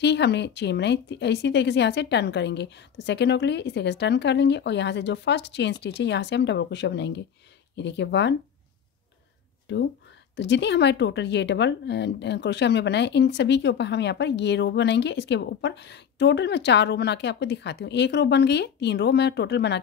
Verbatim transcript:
Three हमने chain बनाई, इसी तरीके से यहाँ से टर्न करेंगे। तो सेकेंड रो के लिए इस तरीके से टर्न कर लेंगे और यहाँ से जो फर्स्ट चेन स्टिच है यहाँ से हम डबल क्रोशिया बनाएंगे। ये देखिए वन टू, तो जितनी हमारे टोटल ये डबल क्रोशिया हमने बनाए इन सभी के ऊपर हम यहाँ पर ये रो बनाएंगे। इसके ऊपर टोटल मैं चार रो बना के आपको दिखाती हूँ। एक रो बन गई है, तीन रो मैं टोटल बना